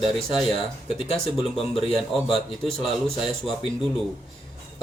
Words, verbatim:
dari saya, ketika sebelum pemberian obat itu selalu saya suapin dulu.